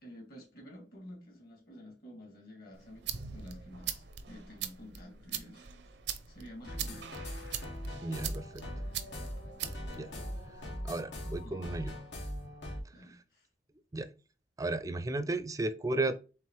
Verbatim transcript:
Eh, pues primero por lo que son las personas como más allegadas a mí, con las que más eh, tengo contacto y eso. Sería más. Ya, perfecto. Ya. Ahora, voy con una ayuda. Ya. Ahora, imagínate si descubre